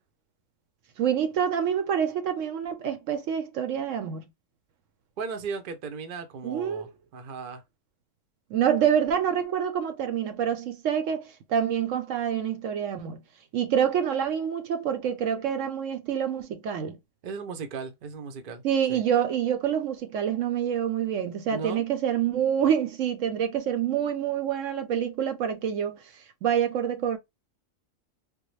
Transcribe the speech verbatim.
Sweeney Todd a mí me parece también una especie de historia de amor. Bueno, sí, aunque termina Mm, como, ajá, No, de verdad no recuerdo cómo termina, pero sí sé que también constaba de una historia de amor. Y creo que no la vi mucho porque creo que era muy estilo musical. es un musical, es un musical, Sí, y sí. yo, y yo con los musicales no me llevo muy bien. O sea, tiene ¿No? que ser muy, sí, tendría que ser muy, muy buena la película para que yo vaya acorde con